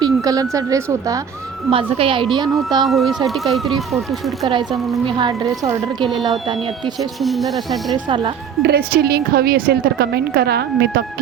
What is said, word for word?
Pink कलरचा dress होता. माझं काही आयडिया नव्हता, होळीसाठी काहीतरी फोटोशूट करायचा म्हणून मी हा ड्रेस ऑर्डर केलेला होता आणि अतिशय सुंदर असा ड्रेस आला. ड्रेसची लिंक हवी असेल तर कमेंट करा, मी नक्की